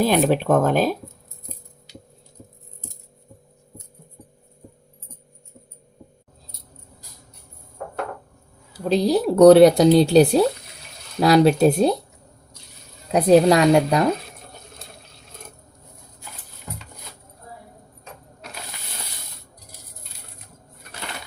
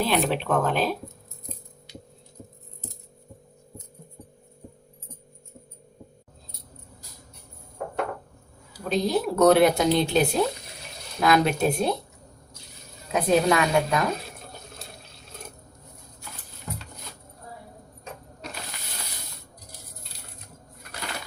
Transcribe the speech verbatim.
ఎండబెట్టుకోవాలి. ఇప్పుడు ఈ గోరువెచ్చని నీళ్ళు వేసి నానబెట్టేసి కాసేపు నాననిద్దాం.